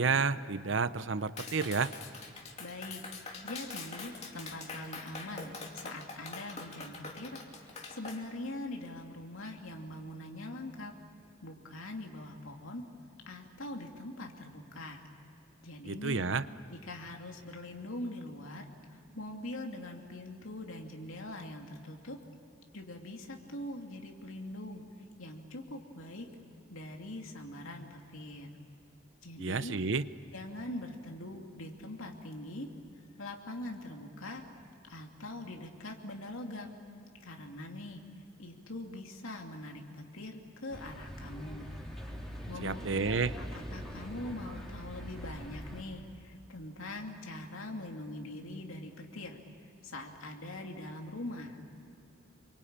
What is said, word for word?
Ya, tidak tersambar petir ya. Baik, jadi tempat paling aman saat Anda hujan petir sebenarnya di dalam rumah yang bangunannya lengkap, bukan di bawah pohon atau di tempat terbuka. Gitu Jadi, ya. jika harus berlindung di luar, mobil dengan pintu dan jendela yang tertutup juga bisa tuh jadi pelindung yang cukup baik dari sambaran petir. Iya Jadi, sih. jangan berteduh di tempat tinggi, lapangan terbuka, atau di dekat benda logam. Karena nih, itu bisa menarik petir ke arah kamu. Siap Ngomong-ngomong, deh. apakah kamu mau tahu lebih banyak nih tentang cara melindungi diri dari petir saat ada di dalam rumah?